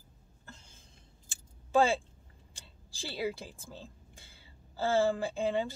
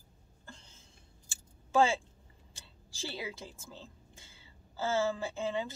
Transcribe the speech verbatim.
But she irritates me. Um, and I'm just